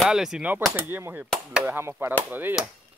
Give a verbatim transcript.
Dale, si no, pues seguimos y lo dejamos para otro día.